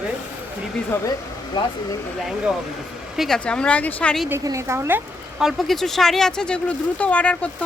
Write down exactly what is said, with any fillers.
Three piece হবে plus lehenga হবে। ঠিক আছে, আমরা আগে শাড়ি দেখে নিই তাহলে। অল্প কিছু শাড়ি আছে যেগুলো দ্রুত অর্ডার করতে